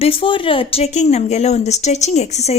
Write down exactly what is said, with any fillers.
before trekking ನಮಗೆಲ್ಲ ಒಂದು stretching exercise